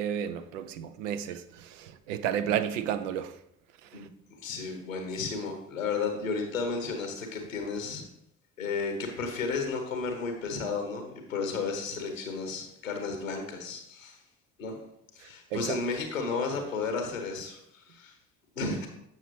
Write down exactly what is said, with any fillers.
en los próximos meses. Estaré planificándolo. Sí, buenísimo. La verdad, y ahorita mencionaste que tienes, eh, que prefieres no comer muy pesado, ¿no? Y por eso a veces seleccionas carnes blancas, ¿no? Pues en México no vas a poder hacer eso.